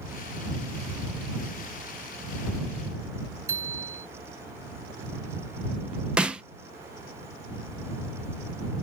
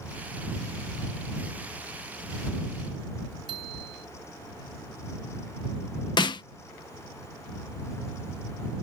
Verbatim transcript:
(no speech)